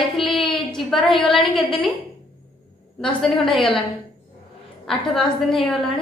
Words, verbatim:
जीवार हो गलानी के दिन दस दिन खंडे हो गलानी आठ दस दिन हो गलानी।